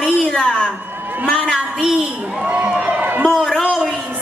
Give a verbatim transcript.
Vida, Manatí, Morovis.